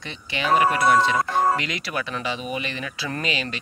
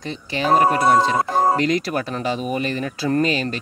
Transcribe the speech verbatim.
Camera പോയിട്ട് കാണിച്ചു തരാം. ഡിലീറ്റ് ബട്ടൺ ഉണ്ട്, അതുപോലെ ഇതിനെ ട്രിം ചെയ്യാൻ പറ്റും.